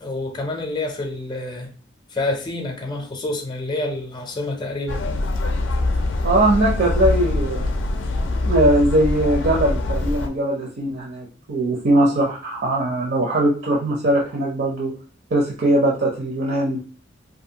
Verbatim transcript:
وكمان اللي هي في ال- في أثينا كمان خصوصا اللي هي العاصمة تقريبا. اه هناك هتلاقي آه، زي جبل تقريبا، جبل أثينا هناك، وفي مسرح. آه، لو حابب تروح مسارح هناك برضو كلاسيكية بقى بتاعت اليونان.